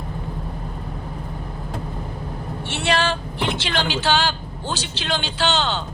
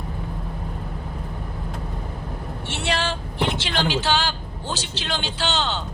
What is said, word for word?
인역 일 킬로미터 앞 오십 킬로미터